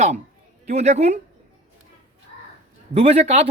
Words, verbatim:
দাম কেমন দেখুন ডুবেছে কাত